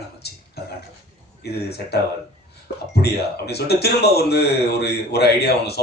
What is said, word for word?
ஆச்சு அது வேண்டாம், இது செட் ஆகாது அப்படியா அப்படின்னு சொல்லிட்டு திரும்ப வந்து ஒரு ஒரு ஐடியா ஒன்று